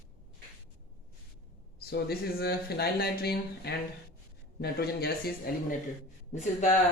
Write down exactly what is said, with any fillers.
So this is uh, phenyl nitrine and nitrogen gas is eliminated. This is the